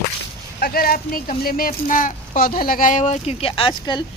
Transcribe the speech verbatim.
अगर आपने गमले में अपना पौधा लगाया हुआ है, क्योंकि आजकल